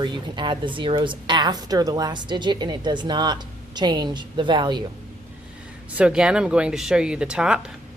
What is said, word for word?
You can add the zeros after the last digit and it does not change the value. So again, I'm going to show you the top.